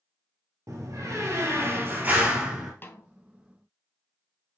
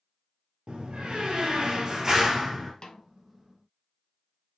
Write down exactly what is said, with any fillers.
(no speech)